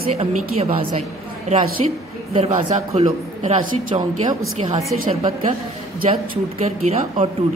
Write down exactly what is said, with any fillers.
से अम्मी की आवाज़ आई, राशिद दरवाज़ा खोलो। राशिद चौंक गया, उसके हाथ से शरबत का जग छूटकर गिरा और टूट